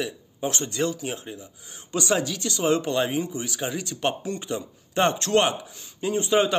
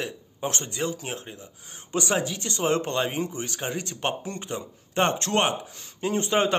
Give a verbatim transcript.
Вам что, делать нехрена? Посадите свою половинку и скажите по пунктам. Так, чувак, меня не устраивает